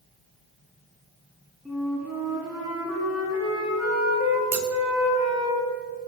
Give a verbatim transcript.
(no speech)